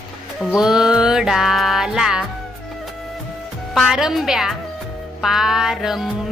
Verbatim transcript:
वडाला. पारंब्या. पारंब्या.